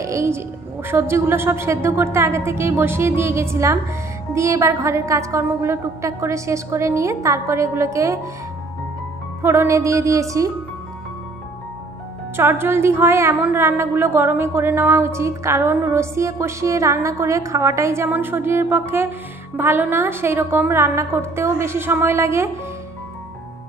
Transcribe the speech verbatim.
এই সবজিগুলো সব সেদ্ধ করতে আগে থেকেই বসিয়ে দিয়ে গেছিলাম। দিয়ে এবার ঘরের কাজকর্মগুলো টুকটাক করে শেষ করে নিয়ে তারপরে এগুলোকে ফোড়নে দিয়ে দিয়েছি। চটজলদি হয় এমন রান্নাগুলো গরমে করে নেওয়া উচিত, কারণ রসিয়ে কষিয়ে রান্না করে খাওয়াটাই যেমন শরীরের পক্ষে ভালো না, সেই রকম রান্না করতেও বেশি সময় লাগে।